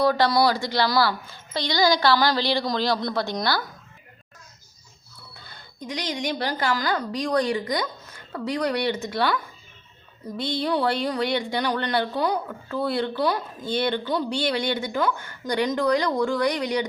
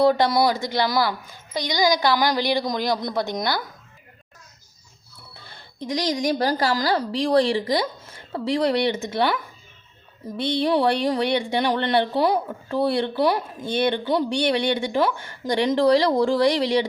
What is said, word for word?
ஓட்டமோ எடுத்துக்கலாமா? இப்போ இதில் எனக்கு காமனாக வெளியே எடுக்க முடியும் அப்படின்னு பார்த்தீங்கன்னா இதுலேயும் இதுலேயும் பாருங்க காமனாக பிஒய் இருக்குது. இப்போ பிஒய் வெளியே எடுத்துக்கலாம். பியும் ஒய்யும் வெளியே எடுத்துட்டோன்னா உள்ள என்ன இருக்கும்? டூ இருக்கும், ஏ இருக்கும். பியை வெளியே எடுத்துட்டோம். இங்கே ரெண்டு ஒயில் ஒரு ஒய் வெளியே எடுத்து